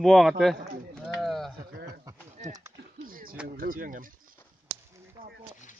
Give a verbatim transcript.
ม่วงอ่ะเต้เชียงเชียงไง